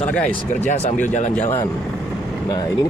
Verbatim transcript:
Salah guys, kerja sambil jalan-jalan. Nah ini